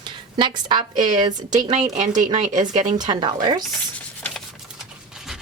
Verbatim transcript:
Next up is Date Night, and Date Night is getting ten dollars.